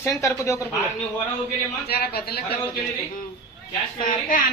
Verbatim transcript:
send कर को देव कर